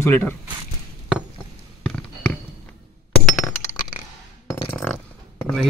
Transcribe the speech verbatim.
insulator नहीं